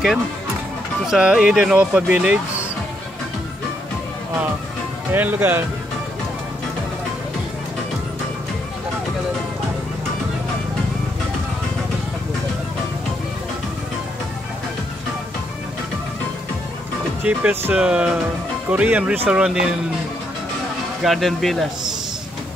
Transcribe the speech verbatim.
Ito sa Edenhopa Village. Ah, ayan lugar. The cheapest uh, Korean restaurant in Garden Villas.